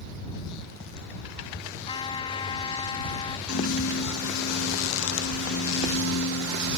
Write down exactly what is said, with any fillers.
(no speech)